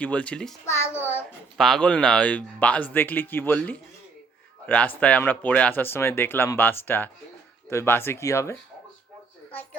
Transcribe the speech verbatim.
কি বলছিলিস? পাগল না, ওই বাস দেখলি কি বললি? রাস্তায় আমরা পড়ে আসার সময় দেখলাম বাসটা, তো ওই বাসে কি হবে?